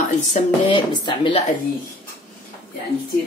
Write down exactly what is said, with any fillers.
السمنه بستعملها قليل يعني كثير